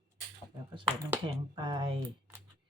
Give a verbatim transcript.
แล้วก็ใส่น้ำแข็งไป